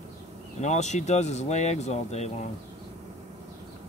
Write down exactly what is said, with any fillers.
And all she does is lay eggs all day long.